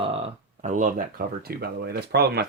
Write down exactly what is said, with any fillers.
Uh, I love that cover too, by the way. That's probably my